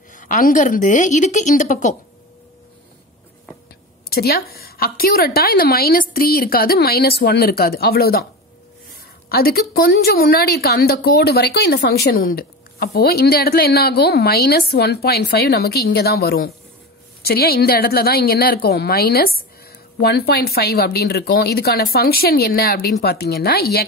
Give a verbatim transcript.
அங்கிருந்து இதுக்கு இந்த பக்கம் சரியா. அக்யூரேட்டா இந்த மைனஸ் த்ரீ இருக்காது, மைனஸ் ஒன் இருக்காது, அவ்வளவுதான். அதுக்கு கொஞ்சம் முன்னாடி இருக்க அந்த கோடு வரைக்கும் இந்த ஃபங்க்ஷன் உண்டு. அப்போ இந்த இடத்துல என்ன ஆகும், மைனஸ் ஒன் பாயிண்ட் ஃபைவ் நமக்கு இங்கதான் வரும் சரியா. இந்த இடத்துல தான் இங்க என்ன இருக்கும், மைனஸ் ஒன் பாயிண்ட் ஃபைவ் அப்படின்னு இருக்கும். இதுக்கான ஃபங்க்ஷன் என்ன அப்படின்னு பாத்தீங்கன்னா